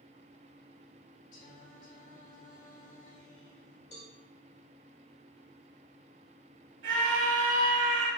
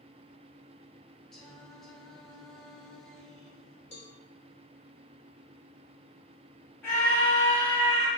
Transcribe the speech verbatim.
(no speech)